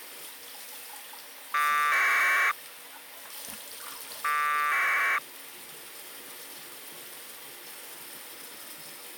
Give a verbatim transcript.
(no speech)